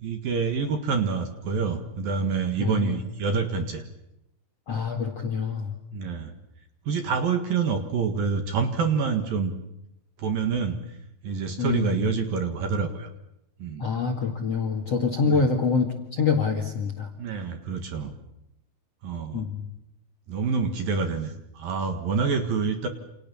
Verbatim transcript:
이게 일곱 편 나왔고요. 그 다음에 네. 이번이 여덟 편째. 아, 그렇군요. 네. 굳이 다 볼 필요는 없고, 그래도 전편만 좀 보면은 이제 스토리가 음. 이어질 거라고 하더라고요. 음. 아, 그렇군요. 저도 네. 참고해서 그거는 좀 챙겨봐야겠습니다. 네, 그렇죠. 어, 음. 너무너무 기대가 되네. 아, 워낙에 그 일단